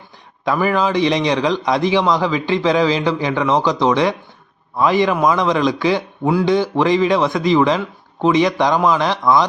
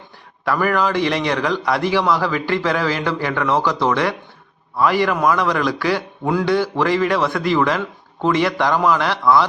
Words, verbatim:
தமிழ்நாடு இளைஞர்கள் அதிகமாக வெற்றி பெற வேண்டும் என்ற நோக்கத்தோடு ஆயிரம் மாணவர்களுக்கு உண்டு உறைவிட வசதியுடன் கூடிய தரமான ஆறு